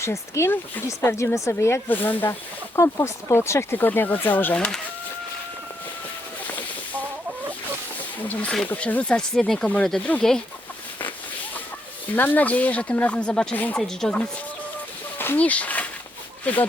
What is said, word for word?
Wszystkim. Dziś sprawdzimy sobie, jak wygląda kompost po trzech tygodniach od założenia. Będziemy sobie go przerzucać z jednej komory do drugiej. Mam nadzieję, że tym razem zobaczę więcej dżdżownic niż w tygodniu.